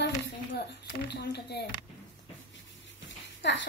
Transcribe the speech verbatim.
That is something sometimes to do. That's